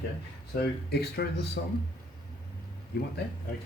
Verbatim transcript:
Okay, so extra the song. You want that? Okay.